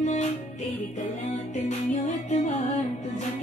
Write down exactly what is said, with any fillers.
तेरी गल्लां ते नहीं एतबार